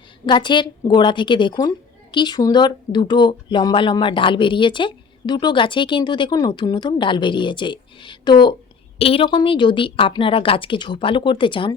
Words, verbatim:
গাছের গোড়া থেকে দেখুন কি সুন্দর দুটো লম্বা লম্বা ডাল বেরিয়েছে। দুটো গাছেই কিন্তু দেখুন নতুন নতুন ডাল বেরিয়েছে। তো এই রকমই যদি আপনারা গাছকে ঝোপালো করতে চান